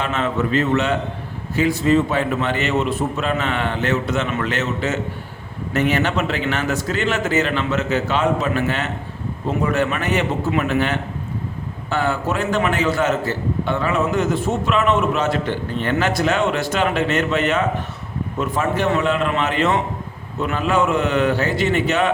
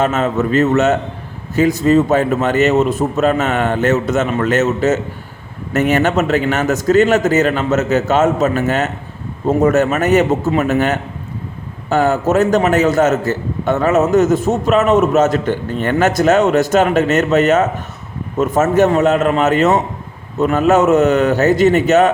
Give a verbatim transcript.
ஒரு வியூவில் hills view point மாதிரியே ஒரு சூப்பரான லேஅவுட்டு தான் நம்ம லேஅவுட்டு. நீங்கள் என்ன பண்ணுறீங்கன்னா அந்த ஸ்க்ரீனில் தெரிகிற நம்பருக்கு கால் பண்ணுங்கள், உங்களுடைய மனையை புக்கு பண்ணுங்கள். குறைந்த மனைகள் தான் இருக்குது, அதனால் வந்து இது சூப்பரான ஒரு ப்ராஜெக்ட்டு. நீங்கள் என்ஹெச்சில் ஒரு ரெஸ்டாரண்ட்டுக்கு நியர்பையாக ஒரு ஃபன் கேம் விளையாடுற மாதிரியும் ஒரு நல்ல ஒரு ஹைஜீனிக்காக